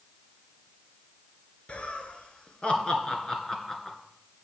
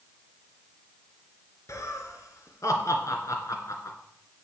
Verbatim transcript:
(no speech)